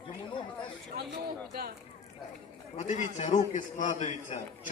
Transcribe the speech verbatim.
Йому ногу теж? А ногу, так. Подивіться, руки складаються.